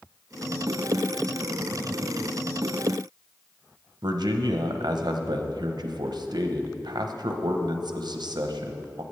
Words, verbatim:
Virginia, as has been heretofore stated, passed her Ordinance of Secession